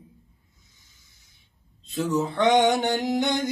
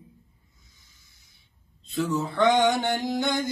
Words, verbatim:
سبحان الذي